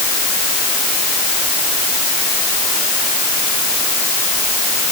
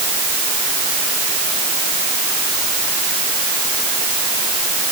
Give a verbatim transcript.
(no speech)